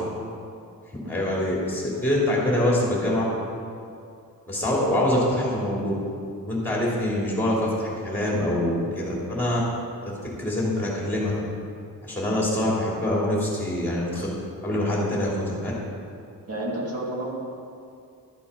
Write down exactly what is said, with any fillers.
ايوه عليك، بس الدنيا انت عاجباني بس في الجامعه، بس عاوز وعاوز افتح في الموضوع، وانت عارفني مش بعرف افتح كلام او كده، فانا تفتكر ازاي ممكن اكلمك، عشان انا الصراحه بحبها ونفسي يعني تتخطب قبل ما حد تاني ياخدها، فاهم؟ يعني انت ان شاء الله ناوي